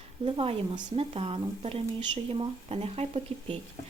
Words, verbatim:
Вливаємо сметану, перемішуємо та нехай покипить.